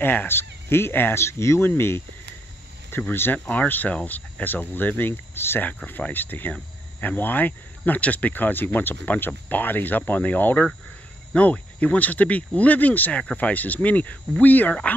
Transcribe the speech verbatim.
asks, he asks you and me to present ourselves as a living sacrifice to him. And why? Not just because he wants a bunch of bodies up on the altar. No, he wants us to be living sacrifices, meaning we are